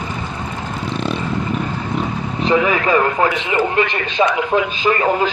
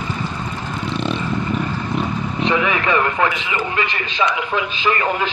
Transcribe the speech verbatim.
So there you go, if I just a little midget sat in the front seat on this